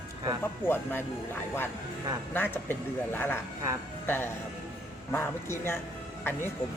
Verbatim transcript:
ผมก็ปวดมาอยู่หลายวันน่าจะเป็นเดือนแล้วล่ะแต่มาเมื่อกี้เนี่ยอันนี้ผม